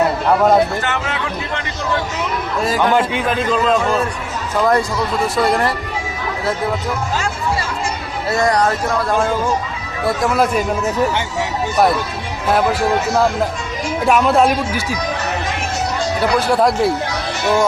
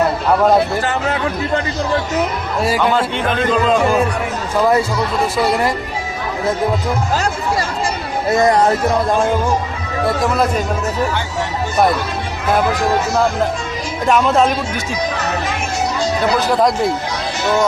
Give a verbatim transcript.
আবার আসবে। আমরা এখন টি পার্টি করবো, একটু আমার টি পার্টি করবো এখন সবাই, সকল সদস্য এখানে দেখতে পাচ্ছ। এই আরেকজন আমার জামাই বাবু, কেমন লাগছে মেলাতে এসে? পাই হ্যাঁ অবশ্যই বলছি না, মানে এটা আমাদের আলিপুর ডিস্ট্রিক্ট, এটা পরিষ্কার থাকবেই। তো